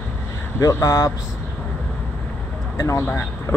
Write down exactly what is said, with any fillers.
build ups and all that.